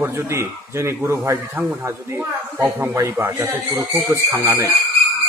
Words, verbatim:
जुदि जोंनि गुरु भाई बिथांमोनहा जुदि मावफ्लांबायोबा जाहाथे गुरुखौ गोसोखांनानै